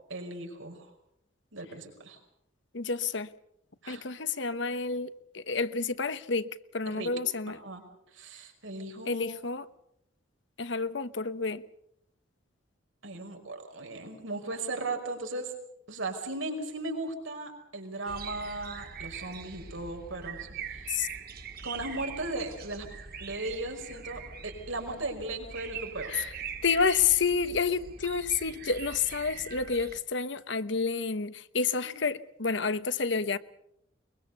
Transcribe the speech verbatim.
el hijo del principal? Yo sé. Ay, ¿cómo es que se llama el? El principal es Rick, pero no me acuerdo cómo se Rick. llama. Ajá. El El hijo. hijo es algo como por B. Ay, no me acuerdo muy bien. Como fue hace rato, entonces, o sea, sí me, sí me gusta el drama, los zombies y todo, pero con las muertes de, de, las- de ellos, siento. eh, la muerte de Glenn fue lo peor. Te iba a decir, ya yo te iba a decir, yo- no sabes lo que yo extraño a Glenn. Y sabes que, bueno, ahorita salió ya